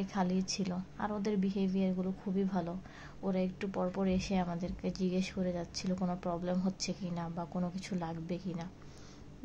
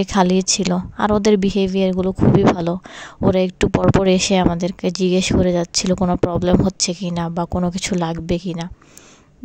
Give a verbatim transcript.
খালি ছিল আর ওদের বিহেভিয়ারগুলো খুবই ভালো। ওরা একটু পরপর এসে আমাদেরকে জিজ্ঞেস করে যাচ্ছিল কোনো প্রবলেম হচ্ছে কি না বা কোনো কিছু লাগবে কি না।